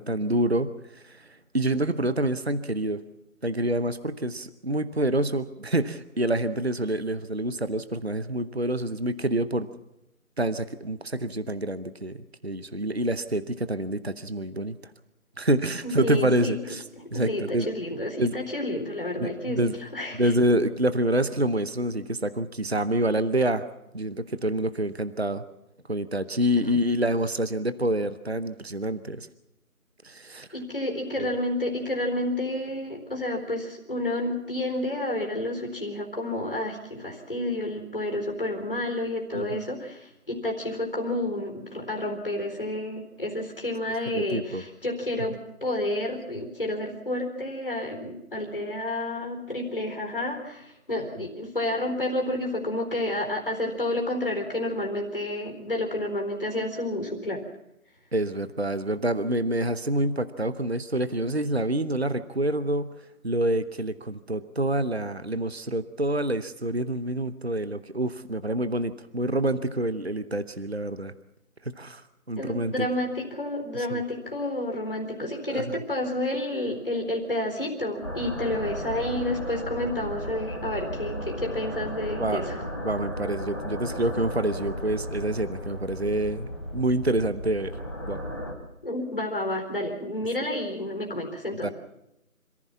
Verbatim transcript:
tan duro. Y yo siento que por eso también es tan querido. Tan querido además porque es muy poderoso y a la gente le suele, le suele gustar los personajes muy poderosos. Es muy querido por tan sacri- un sacrificio tan grande que, que hizo. Y, la y la estética también de Itachi es muy bonita, ¿no? ¿No te Sí, parece? sí, sí, Exacto. Tachi es lindo, sí, Es, Tachi es lindo, la verdad hay que des- decirlo. desde la primera vez que lo muestran, así que está con Kisame y va a la aldea, yo siento que todo el mundo quedó encantado con Itachi y, y la demostración de poder tan impresionante es. Y que, y que Eh, realmente, y que realmente, o sea, pues uno tiende a ver a los Uchiha como, ay, qué fastidio, el poderoso pero malo y de todo ujú. eso. Y Tachi fue como un, a romper ese, ese Es- esquema de Estereotipo. yo quiero poder, quiero ser fuerte, a- aldea triple, jaja. No, y fue a romperlo porque fue como que a, a hacer todo lo contrario que normalmente, de lo que normalmente hacía su, su clan. Es verdad, es verdad. Me, me dejaste muy impactado con una historia que yo no sé si la vi, no la recuerdo. Lo de que le contó toda la, le mostró toda la historia en un minuto de lo que, uf, me parece muy bonito, muy romántico el, el Itachi, la verdad. Un romántico. Dramático, Sí. dramático, romántico. Si quieres te Ajá. paso el, el, el pedacito y te lo ves ahí, después comentamos eh, a ver qué, qué, qué piensas de, de Va, eso. va, me parece. Yo, yo te escribo que me pareció, pues, esa escena, que me parece muy interesante de ver. Va, Va, va, va, dale, listo. mírala y me comentas entonces. Dale.